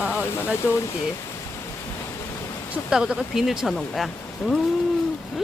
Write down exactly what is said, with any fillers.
아, 얼마나 좋은지. 춥다고 저거 비늘 쳐놓은 거야. 음.